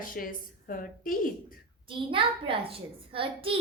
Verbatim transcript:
brushes her teeth. Tina brushes her teeth.